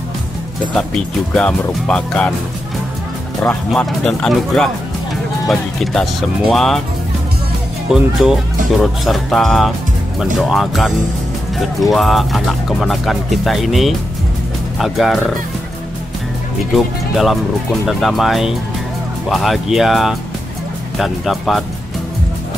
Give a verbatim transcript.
tetapi juga merupakan rahmat dan anugerah bagi kita semua untuk turut serta mendoakan kedua anak kemenakan kita ini agar hidup dalam rukun dan damai, bahagia, dan dapat